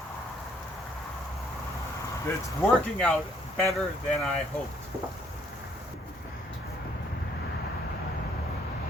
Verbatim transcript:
It's working out better than I hoped.